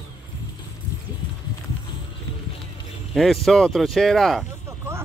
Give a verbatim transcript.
Eso, trochera.